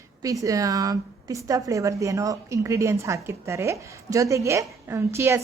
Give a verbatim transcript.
ಪಿಸ್ ಪಿಸ್ತಾ ಫ್ಲೇವರ್ದು ಏನೋ ಇಂಗ್ರೀಡಿಯೆಂಟ್ಸ್ ಹಾಕಿರ್ತಾರೆ. ಜೊತೆಗೆ ಚಿಯಾ